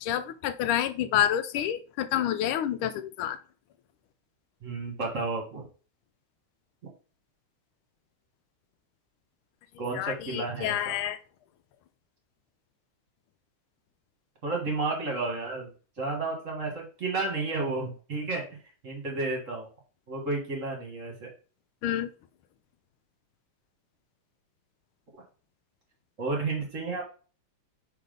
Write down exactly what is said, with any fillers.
जब टकराए दीवारों से खत्म हो जाए उनका संसार। हम्म बताओ आपको कौन सा किला है? क्या है? थोड़ा दिमाग लगाओ यार, ज्यादा मतलब ऐसा किला नहीं है वो, ठीक है हिंट दे देता हूँ, वो कोई किला नहीं है वैसे। हम्म और हिंट चाहिए आप?